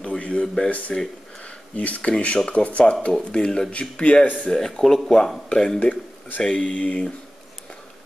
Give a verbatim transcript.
dove ci dovrebbe essere gli screenshot che ho fatto del G P S. Eccolo qua, prende sei